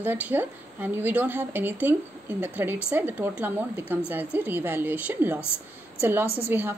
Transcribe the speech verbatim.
that here, and we don't have anything in the credit side, the total amount becomes as the revaluation loss. So losses we have